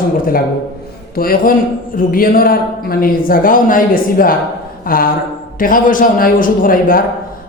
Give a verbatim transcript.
করতে লাগবো। তো এখন রুগীজনের আর মানে জায়গাও নাই বেশিবার, আর টাকা পয়সাও নাই ওষুধ করাইবার,